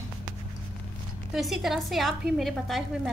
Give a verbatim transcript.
तो इसी तरह से आप भी मेरे बताए हुए